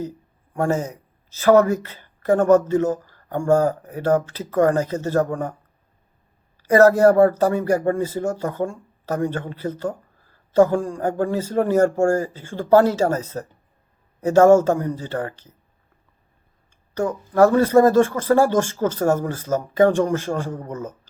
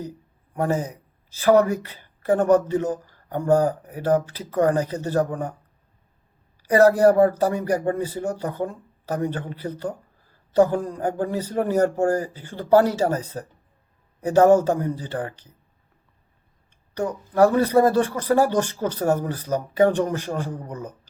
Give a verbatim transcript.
মানে স্বাভাবিক কেন বাদ দিল, আমরা এটা ঠিক করে না, খেলতে যাব না। এর আগে আবার তামিমকে একবার নিয়েছিল, তখন তামিম যখন খেলতো তখন একবার নিয়েছিল, নেওয়ার পরে শুধু পানি টানাইছে, এই দালাল তামিম যেটা আর কি। তো নাজমুল ইসলামের দোষ করছে না? দোষ করছে নাজমুল ইসলাম। কেন জঙ্গমের অংশকে বললো?